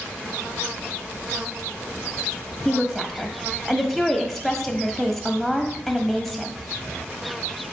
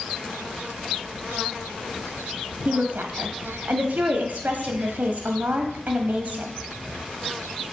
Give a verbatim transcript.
He looked at her, and the fury expressed in her face alarmed and amazed him.